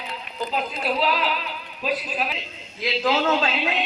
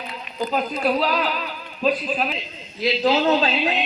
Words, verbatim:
उपस्थित हुआ कुछ समय ये दोनों बहनें